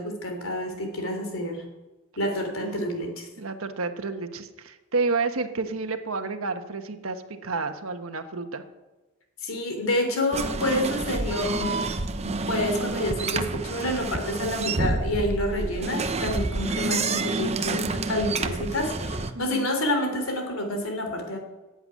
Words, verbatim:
buscar cada vez que quieras hacer la torta de tres leches. La torta de tres leches. Te iba a decir que sí le puedo agregar fresitas picadas o alguna fruta. Sí, de hecho puedes hacerlo, puedes cuando ya se escuchola lo partes a la mitad y ahí lo rellenas también con crema de fresitas. O si no, solamente se lo colocas en la parte de